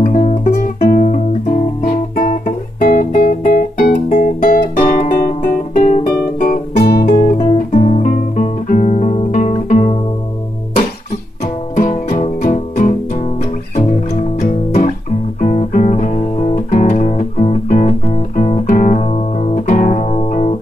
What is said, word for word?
(no speech)